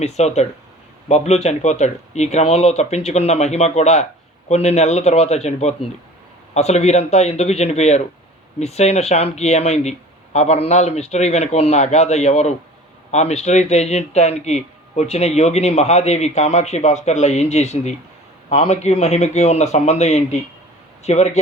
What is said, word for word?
Miss అవుతాడు. బబ్లు చనిపోతాడు. ఈ క్రమంలో తప్పించుకున్న మహిమ కూడా కొన్ని నెలల తర్వాత చనిపోతుంది. అసలు వీరంతా ఎందుకు చనిపోయారు? మిస్ అయిన శ్యామ్కి ఏమైంది? ఆ మరణాలు మిస్టరీ వెనుక ఉన్న అగాధ ఎవరు? ఆ మిస్టరీ తేజించడానికి వచ్చిన యోగిని మహాదేవి కామాక్షి భాస్కర్ల ఏం చేసింది? ఆమెకి మహిమకి ఉన్న సంబంధం ఏంటి? చివరికి